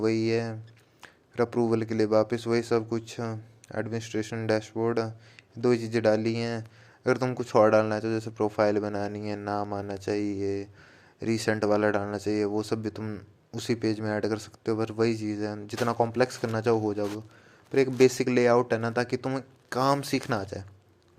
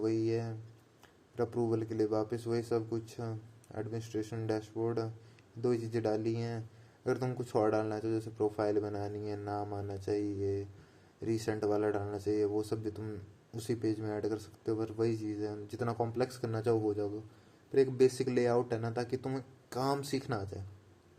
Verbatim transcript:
वही है, फिर अप्रूवल के लिए वापस वही सब कुछ, एडमिनिस्ट्रेशन डैशबोर्ड, दो चीज़ें डाली हैं। अगर तुम कुछ और डालना है तो जैसे प्रोफाइल बनानी है, नाम आना चाहिए, रीसेंट वाला डालना चाहिए, वो सब भी तुम उसी पेज में ऐड कर सकते हो। पर वही चीज़ है, जितना कॉम्प्लेक्स करना चाहो हो जाओगे। पर एक बेसिक लेआउट है ना, ताकि तुम्हें काम सीखना आ जाए।